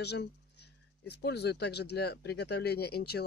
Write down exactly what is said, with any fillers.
Используют также для приготовления энчилад.